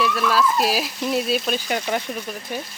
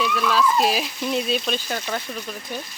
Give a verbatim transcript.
এই জন্য আজকে নিজেই পরিষ্কার করা শুরু করেছে।